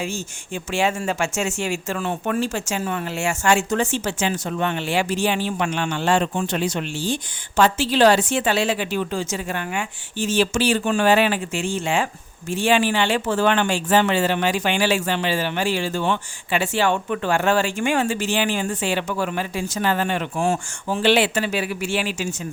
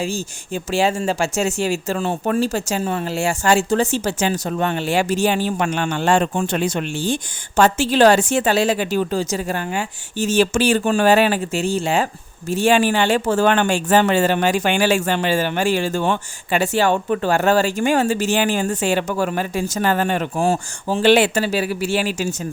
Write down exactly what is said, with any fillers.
எப்படியாவது இந்த பச்சரிசியை விற்றுறணும், பொன்னி பச்சைன்னுவாங்க இல்லையா, சாரி துளசி பச்சைன்னு சொல்லுவாங்க இல்லையா, பிரியாணியும் பண்ணலாம் நல்லாயிருக்கும்னு சொல்லி சொல்லி பத்து கிலோ அரிசியை தலையில் கட்டி விட்டு வச்சுருக்குறாங்க. இது எப்படி இருக்குன்னு வேறு எனக்கு தெரியல. பிரியாணினாலே பொதுவாக நம்ம எக்ஸாம் எழுதுகிற மாதிரி, ஃபைனல் எக்ஸாம் எழுதுகிற மாதிரி எழுதுவோம். கடைசியாக அவுட்புட் வர்ற வரைக்குமே வந்து பிரியாணி வந்து செய்கிறப்ப ஒரு மாதிரி டென்ஷனாக தானே இருக்கும். உங்களில் எத்தனை பேருக்கு பிரியாணி டென்ஷன்